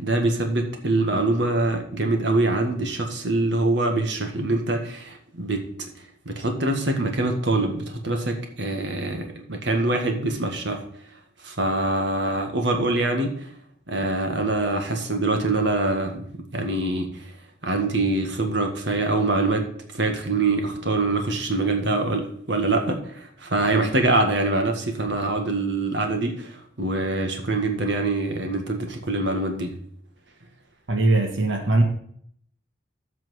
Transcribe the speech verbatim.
ده بيثبت المعلومة جامد قوي عند الشخص اللي هو بيشرح، لان انت بت بتحط نفسك مكان الطالب، بتحط نفسك آه، مكان واحد بيسمع الشرح. فا اوفر اول يعني آه، انا حاسس إن دلوقتي ان انا يعني عندي خبرة كفاية او معلومات كفاية تخليني اختار ان انا اخش المجال ده ولا ولا لا. فهي محتاجة قعدة يعني مع نفسي، فانا هقعد القعدة دي. وشكرا جدا يعني ان انت اديتني كل المعلومات دي. حبيبي يا ياسين، اتمنى